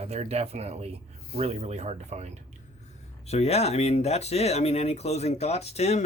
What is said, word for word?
They're definitely really, really hard to find. So yeah, I mean, that's it. I mean, any closing thoughts, Tim?